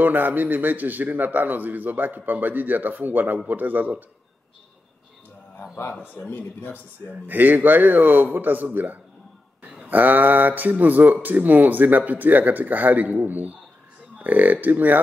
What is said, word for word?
Unaamini mechi ishirini na tano zilizobaki Pamba Jiji atafungwa na kupoteza zote? Hapana, siamini, binafsi siamini. Hii kwa hiyo vuta subira. Ah, timu zo, timu zinapitia katika hali ngumu. E, timu ya